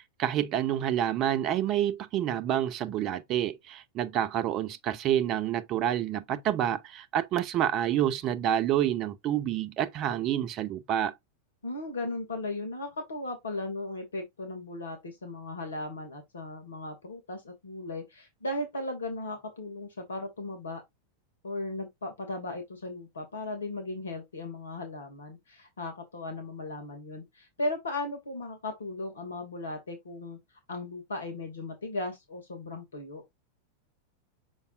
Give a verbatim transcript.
Kahit anong halaman ay may pakinabang sa bulate. Nagkakaroon kasi ng natural na pataba at mas maayos na daloy ng tubig at hangin sa lupa. Hmm, gano'n pala 'yun. Nakakatuwa pala 'no, ang epekto ng bulate sa mga halaman at sa mga prutas at gulay dahil talaga nakakatulong siya para tumaba or nagpapataba ito sa lupa para din maging healthy ang mga halaman. Nakakatuwa naman malaman 'yun. Pero paano po makakatulong ang mga bulate kung ang lupa ay medyo matigas o sobrang tuyo?